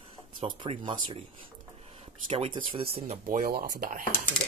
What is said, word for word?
It smells pretty mustardy. Just gotta wait this for this thing to boil off about half of it.